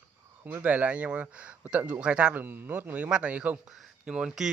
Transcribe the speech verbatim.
Không biết về là anh em có tận dụng khai thác được nốt mấy mắt này hay không. Nhưng mà con Ki